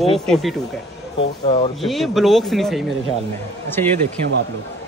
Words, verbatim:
वो forty two का है। और ये ब्लॉक्स नहीं सही मेरे ख्याल में। अच्छा ये देखें अब आप लोग,